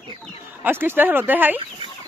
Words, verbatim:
Acho que está reloj, deja ahí.